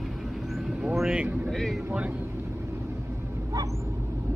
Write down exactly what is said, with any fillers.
Morning. Hey, morning.